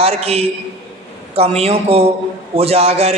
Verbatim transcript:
की कमियों को उजागर